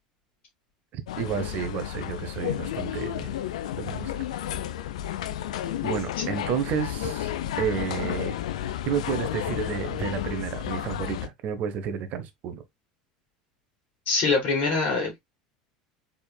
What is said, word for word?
Igual sí, igual sé yo que soy bastante pesimista. Bueno, entonces, eh, ¿qué me puedes decir de, de la primera, mi favorita? ¿Qué me puedes decir de Cars uno? Si la primera,